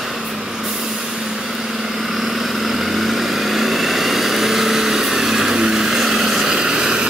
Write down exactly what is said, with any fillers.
(no speech)